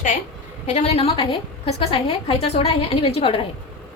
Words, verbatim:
आहे. ह्याच्यामध्ये नमक आहे, खसखस आहे, खायचा सोडा आहे आणि वेलची पावडर आहे.